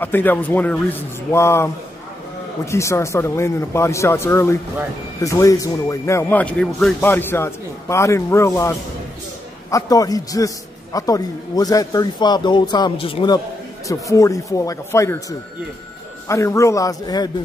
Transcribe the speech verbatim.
I think that was one of the reasons why when Keyshawn started landing the body shots early, right. his legs went away. Now, mind you, they were great body shots, but I didn't realize. I thought he just, I thought he was at thirty-five the whole time and just went up to forty for like a fight or two. Yeah. I didn't realize it had been